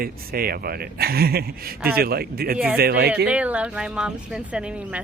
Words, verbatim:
say about it. Did uh, you like? Did, yes, did they, they like it? They loved. My mom's been sending me messages.